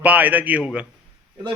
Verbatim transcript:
ਭਾ ਇਹਦਾ ਕੀ ਹੋਊਗਾ?